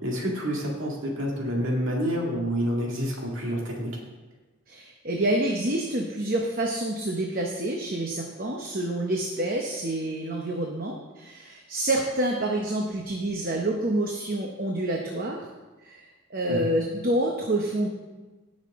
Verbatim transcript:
Est-ce que tous les serpents se déplacent de la même manière ou il en existe qui ont plusieurs techniques? Eh bien, il existe plusieurs façons de se déplacer chez les serpents selon l'espèce et l'environnement. Certains, par exemple, utilisent la locomotion ondulatoire, Mmh. euh, d'autres font